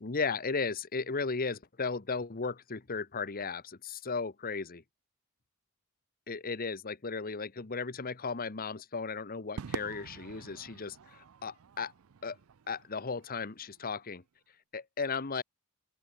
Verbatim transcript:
Yeah, it is, it really is. They'll they'll work through third-party apps, it's so crazy. It it is, like, literally, like, when every time I call my mom's phone, I don't know what carrier she uses, she just, uh, uh, uh, uh, the whole time she's talking, a and I'm like